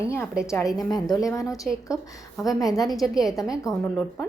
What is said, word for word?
અહીંયા આપણે ચાળીને મેંદો લેવાનો છે એક કપ। હવે મેંદાની જગ્યાએ તમે ઘઉંનો લોટ પણ